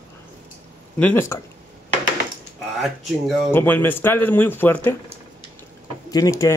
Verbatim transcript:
No es mezcal. Ah, chingado. Como el mezcal es muy fuerte, tiene que